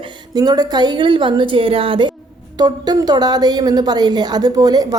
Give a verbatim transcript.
നിങ്ങളുടെ കൈകളിൽ വന്നു ചേരാതെ തൊട്ടും തൊടാതെയും എന്ന് പറയില്ലേ, അതുപോലെ